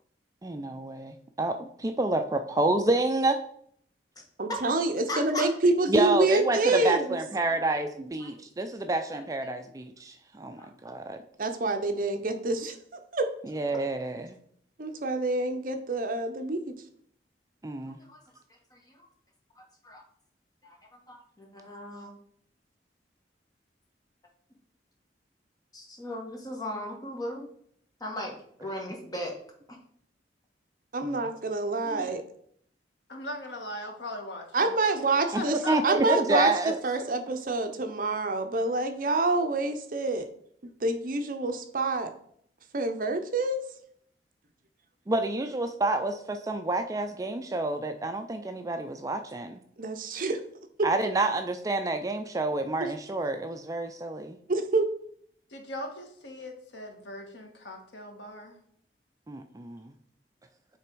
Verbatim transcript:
Ain't no way. Oh, people are proposing. I'm telling you, it's gonna make people do Yo, weird they went things. to the Bachelor in Paradise beach. This is the Bachelor in Paradise beach. Oh my god. That's why they didn't get this. Yeah. That's why they didn't get the uh, the beach. Mm. So this is on Hulu. I might run this back. I'm not gonna lie. I'm not gonna lie. I'll probably watch it. I might watch this. I might watch the first episode tomorrow. But like y'all wasted the usual spot for virgins. But the usual spot was for some whack ass game show that I don't think anybody was watching. That's true. I did not understand that game show with Martin Short. It was very silly. Did y'all just see it said Virgin Cocktail Bar? Mm-mm.